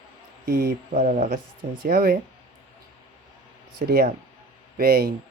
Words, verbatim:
Y para la resistencia B sería veinte